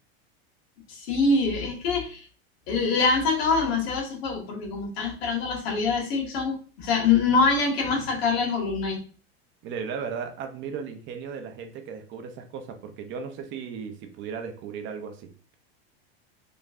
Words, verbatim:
Sí, es que le han sacado demasiado a ese juego, porque como están esperando la salida de Silksong, o sea, no hayan que más sacarle al Hollow Knight. Mire, yo la verdad admiro el ingenio de la gente que descubre esas cosas, porque yo no sé si, si pudiera descubrir algo así.